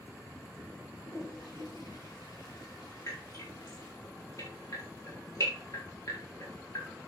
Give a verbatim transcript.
(no speech)